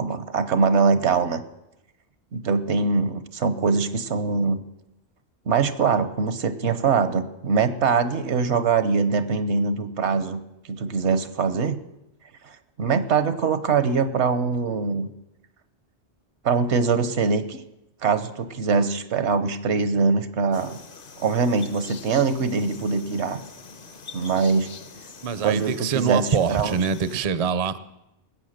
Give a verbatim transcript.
a camada legal, né? Então tem, são coisas que são mais claro, como você tinha falado, metade eu jogaria dependendo do prazo que tu quisesse fazer, metade eu colocaria para um para um Tesouro Selic, caso tu quisesse esperar uns três anos para, obviamente você tem a liquidez de poder tirar, mas Mas aí tem que ser no aporte, né? Tem que chegar lá